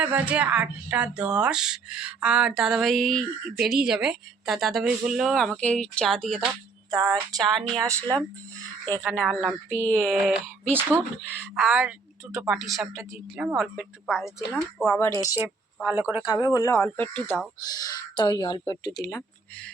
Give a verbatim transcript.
বাজে আটটা দশ আর দাদাভাই বেরিয়ে যাবে। তা দাদাভাই বললো আমাকে চা দিয়ে দাও, তা চা নিয়ে আসলাম। এখানে আনলাম বিস্কুট আর দুটো পাটি সাপটা দিলাম, অল্প একটু পায়ে দিলাম। ও আবার এসে ভালো করে খাবে বললো অল্প একটু দাও, তো ওই অল্প একটু দিলাম।